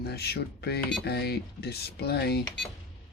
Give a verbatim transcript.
There should be a display